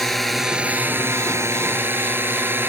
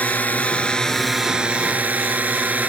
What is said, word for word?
(no speech)